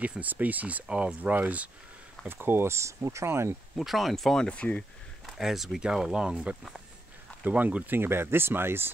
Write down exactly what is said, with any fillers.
different species of rose. Of course, we'll try and we'll try and find a few as we go along. But the one good thing about this maze